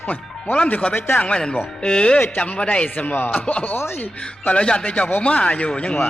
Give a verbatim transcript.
โอ้ยหมอลำที่คอยไปจ้างไว้นั่นบ่เออจำว่าได้สมอโอ้ยก็ระยัดได้เจ้าผมมาอยู่ยังว่า